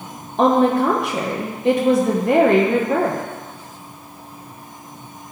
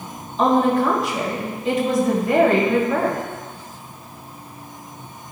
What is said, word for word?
On the contrary, it was the very reverse.